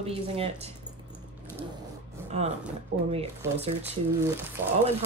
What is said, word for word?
I'll be using it um, when we get closer to fall and